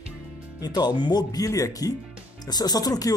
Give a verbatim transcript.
Então, ó, o Mobile aqui, eu só, eu só troquei